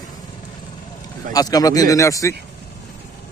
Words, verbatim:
আজকে আমরা তিনজনে আসছি।